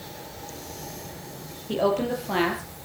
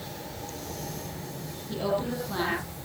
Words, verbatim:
He opened the flask